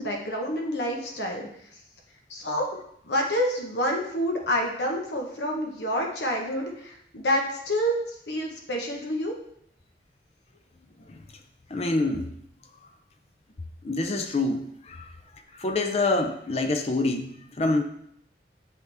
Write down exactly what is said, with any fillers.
background and lifestyle. So, what is one food item for, from your childhood that still feels special to you? I mean, this is true. Food is a like a story from